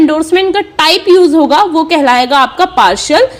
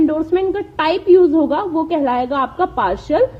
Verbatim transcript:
endorsement का type use होगा वो कहलाएगा आपका पार्शियल